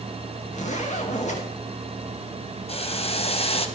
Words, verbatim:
(no speech)